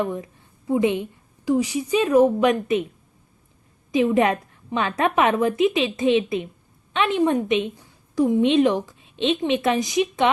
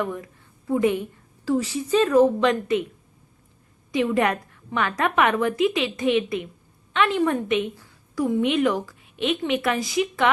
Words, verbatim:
पुढे तुळशीचे रोप बनते. तेवढ्यात माता पार्वती तेथे येते आणि म्हणते, तुम्ही लोक एकमेकांशी का